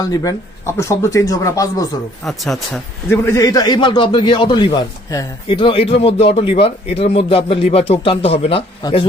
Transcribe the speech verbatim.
নেবেন আপনার শব্দ চেঞ্জ হবে না পাঁচ বছরও। আচ্ছা আচ্ছা, যেমন এই যে এটা এই মালটা আপনার গিয়ে অটো লিভার, হ্যাঁ এটার এটার মধ্যে অটো লিভার, এটার মধ্যে আপনার লিভার চোখ টানতে হবে না।